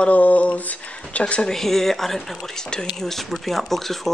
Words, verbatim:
bottles. Jack's over here. I don't know what he's doing. He was ripping out books before.